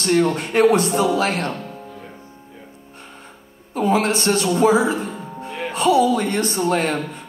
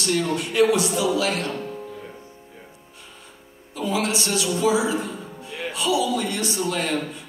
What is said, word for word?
seal. It was the Lamb. The one that says, worthy, holy is the Lamb